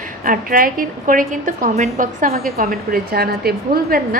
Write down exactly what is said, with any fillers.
আর try করে কিন্তু comment বক্সে আমাকে কমেন্ট করে জানাতে ভুলবেন না